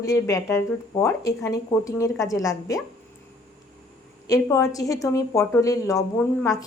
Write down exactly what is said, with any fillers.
ফুলের ব্যাটারের পর এখানে কোটিংয়ের কাজে লাগবে। এরপর যেহেতু আমি পটলের লবণ মাখিয়ে